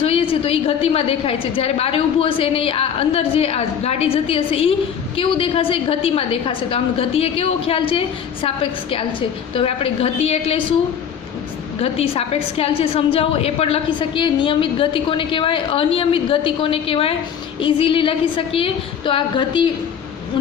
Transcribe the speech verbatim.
જોઈએ છીએ તો એ ગતિમાં દેખાય છે, જ્યારે બારે ઊભું હશે એને આ અંદર જે આ ગાડી જતી હશે એ કેવું દેખાશે? ગતિમાં દેખાશે. તો આમ ગતિ એ કેવો ખ્યાલ છે? સાપેક્ષ ખ્યાલ છે. તો હવે આપણે ગતિ એટલે શું? ગતિ સાપેક્ષ ખ્યાલ છે, સમજાવો. એ પણ લખી શકીએ. નિયમિત ગતિ કોને કહેવાય? અનિયમિત ગતિ કોને કહેવાય? ઇઝીલી લખી શકીએ. તો આ ગતિ